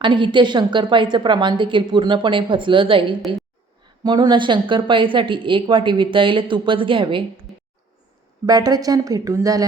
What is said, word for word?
आणि इथे शंकरपाळीचं प्रमाण देखील पूर्णपणे फसलं जाईल, म्हणूनच शंकरपाळीसाठी एक वाटी वितळलेले तूपच घ्यावे. बॅटर छान फेटून झाल्या